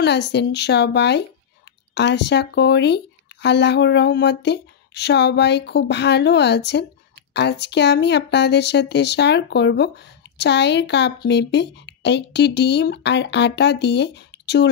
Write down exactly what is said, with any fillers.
আছেন সবাই? আশা করি আল্লাহর রহমতে সবাই খুব ভালো আছেন। আজকে আমি আপনাদের সাথে শেয়ার করব চায়ের কাপ মেপে একটি ডিম আর আটা দিয়ে চুল